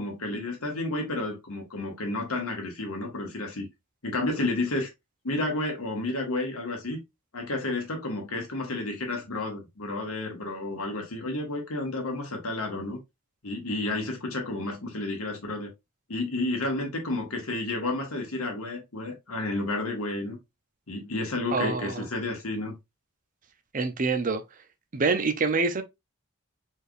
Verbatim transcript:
como que le dices: "Estás bien, güey", pero como como que no tan agresivo, ¿no? Por decir así. En cambio, si le dices: "Mira, güey", o "Mira, güey", algo así, hay que hacer esto, como que es como si le dijeras bro brother, bro, o algo así: "Oye, güey, ¿qué onda? Vamos a tal lado", ¿no? Y y ahí se escucha como más como si le dijeras brother. Y y realmente como que se llegó a más a decir a güey, güey, ah, en lugar de güey, ¿no? Y y es algo que que Oh, sucede así, ¿no? entiendo. Ven, ¿y qué me dices?